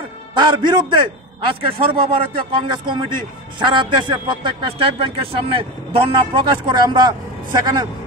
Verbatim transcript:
তার বিরুদ্ধে আজকে সর্বভারতীয় কংগ্রেস কমিটি সারা দেশে প্রত্যেকটা স্টেট ব্যাংকের সামনে ধর্ণা প্রকাশ করে আমরা সেখানে